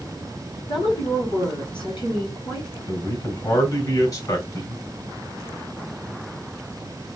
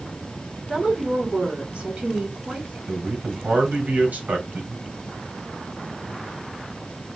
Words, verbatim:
Some of your words are to me quite... It can hardly be expected.